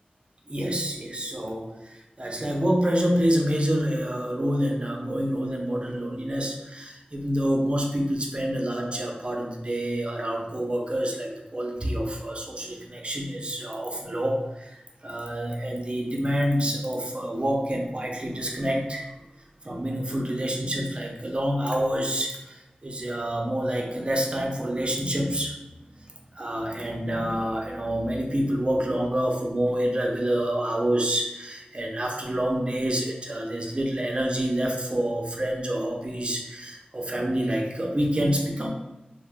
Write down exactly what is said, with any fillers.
Yes, yes. So that's like work pressure plays a major uh, role in uh, growing role in modern loneliness. Even though most people spend a large uh, part of the day around co-workers, like the quality of uh, social connection is uh, often low, uh, and the demands of uh, work can quietly disconnect from meaningful relationships. Like long hours is uh, more like less time for relationships, uh, and uh, you know many people work longer for more irregular hours, and after long days it uh, there's little energy left for friends or hobbies or family. Like uh, weekends become